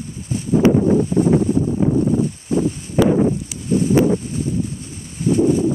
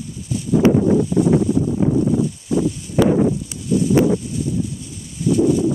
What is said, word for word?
(no speech)